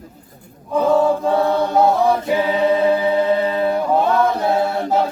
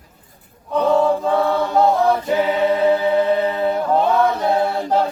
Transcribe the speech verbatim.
어머머제